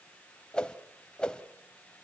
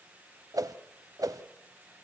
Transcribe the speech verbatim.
(no speech)